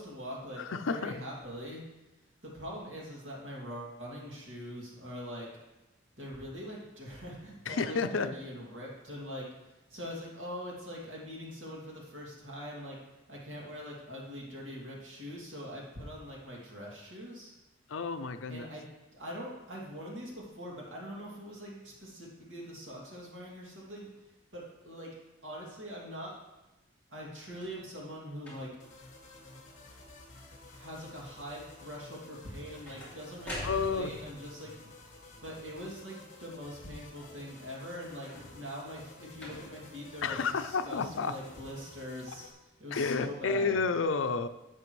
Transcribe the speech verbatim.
to walk like very happily. The problem is, is that my running shoes are like, they're really like dirty, dirty and ripped, and like, so I was like, oh, it's like I'm meeting someone for the first time, like I can't wear like ugly, dirty, ripped shoes, so I put on like my dress shoes. Oh my goodness. And I, I don't, I've worn these before, but I don't know if it was like specifically the socks I was wearing or something, but like, honestly, I'm not, I truly am someone who like, has like a high threshold for pain, like doesn't make oh. pain, and just like, but it was like the most painful thing ever, and like now my, if you look at my feet, they're like disgusting, like blisters. It was so bad. Ew.